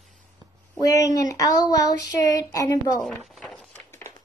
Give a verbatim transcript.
wearing an LOL shirt and a bow.